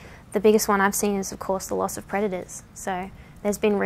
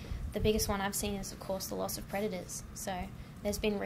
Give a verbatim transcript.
The biggest one I've seen is, of course, the loss of predators. So there's been